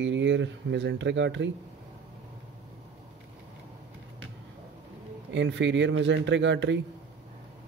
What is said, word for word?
Anterior mesenteric artery, inferior mesenteric artery,